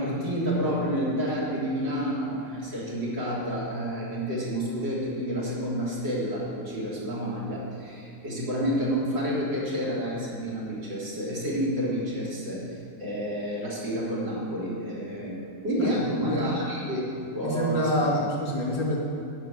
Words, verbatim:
Partita proprio nel derby di Milano, eh, si è aggiudicata eh, il ventesimo scudetto e quindi la seconda stella che gira sulla maglia, e sicuramente non farebbe piacere a se il Milan vincesse, se l'Inter vincesse eh, la sfida con Napoli. Eh, quindi ecco, magari... Mi sembra, scusami, mi sembra